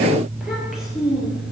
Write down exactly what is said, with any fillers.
Puppy.